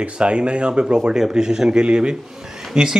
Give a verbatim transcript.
एक साइन है यहाँ पे प्रॉपर्टी एप्रिसिएशन के लिए भी। इसी